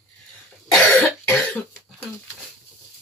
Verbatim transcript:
(no speech)